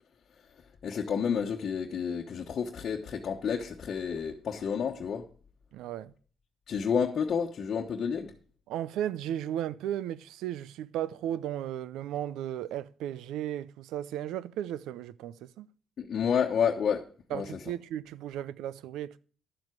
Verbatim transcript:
Et c'est quand même un jeu qui, est- qui est- que je trouve très, très complexe et très passionnant, tu vois. Ouais. Tu joues un peu, toi? Tu joues un peu de League? En fait, j'ai joué un peu, mais tu sais, je suis pas trop dans euh, le monde euh, R P G et tout ça. C'est un jeu R P G, ça, je pense, c'est ça. Ouais, ouais, ouais. Alors, Ouais, tu c'est ça. sais, tu, tu bouges avec la souris et tout.